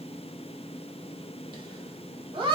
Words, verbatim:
(no speech)